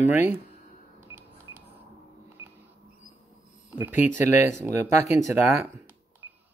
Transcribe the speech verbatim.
memory. Repeatedly, we'll go back into that.